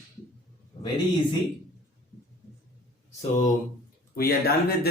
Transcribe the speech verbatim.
Very easy. So we are done with this.